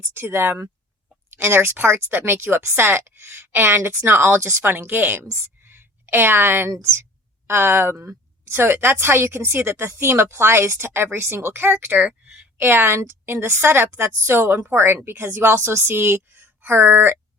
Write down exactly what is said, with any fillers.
to them, and there's parts that make you upset, and it's not all just fun and games. And um so that's how you can see that the theme applies to every single character. And in the setup, that's so important, because you also see her